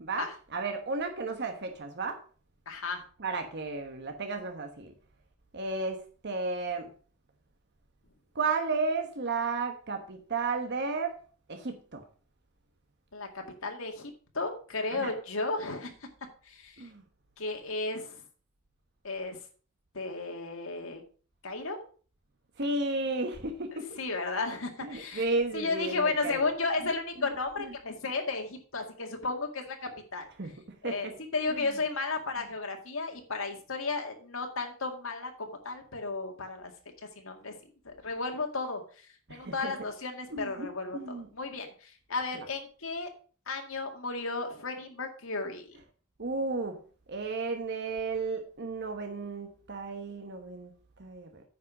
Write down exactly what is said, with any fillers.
¿va? Ah. A ver, una que no sea de fechas, ¿va? Ajá. Para que la tengas más fácil. Este... ¿Cuál es la capital de Egipto? La capital de Egipto, creo Ajá. yo, que es... Este... ¿Cairo? Sí. Sí, ¿verdad? Sí, sí, sí yo sí, dije, bueno, Cairo. Según yo, es el único nombre que me sé de Egipto, así que supongo que es la capital. Eh, sí te digo que yo soy mala para geografía y para historia, no tanto mala como tal, pero para las fechas y nombres sí. Revuelvo todo. Tengo todas las nociones, pero revuelvo todo. Muy bien. A ver, ¿en qué año murió Freddie Mercury? Uh, en el noventa y... noventa, a ver...